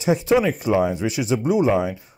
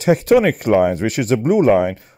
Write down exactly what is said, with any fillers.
tectonic lines, which is the blue line,